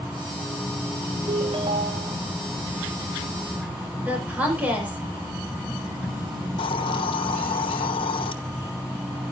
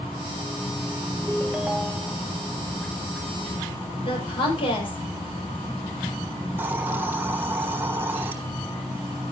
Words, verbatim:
The Comcast